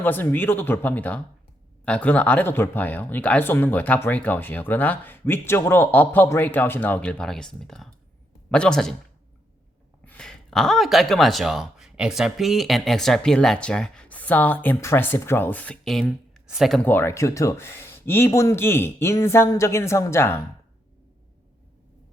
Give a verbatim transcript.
것은 위로도 돌파입니다. 아, 그러나 아래도 돌파예요. 그러니까 알 수 없는 거예요. 다 브레이크아웃이에요. 그러나 위쪽으로 upper breakout이 나오길 바라겠습니다. 마지막 사진. 아, 깔끔하죠. 엑스알피 and 엑스알피 Ledger saw impressive growth in second quarter 큐 투. 이 분기 인상적인 성장.